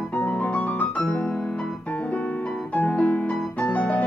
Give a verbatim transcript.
(no speech)